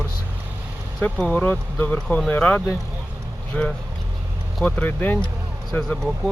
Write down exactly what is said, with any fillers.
Це поворот до Верховної Ради. Вже котрий день це заблоковано.